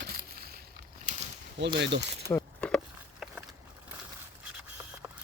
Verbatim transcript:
Hol megy do.